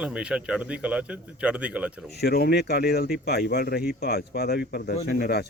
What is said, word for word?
ਹਮੇਸ਼ਾ ਚੜ੍ਹਦੀ ਕਲਾ 'ਚ ਚੜ੍ਹਦੀ ਕਲਾ 'ਚ ਰਹੂ। ਸ਼੍ਰੋਮਣੀ ਅਕਾਲੀ ਦਲ ਦੀ ਭਾਈਵਾਲ ਰਹੀ ਭਾਜਪਾ ਦਾ ਵੀ ਪ੍ਰਦਰਸ਼ਨ ਨਿਰਾਸ਼ਾ